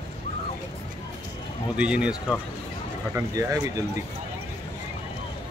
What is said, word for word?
मोदी जी ने इसका उद्घाटन किया है अभी जल्दी।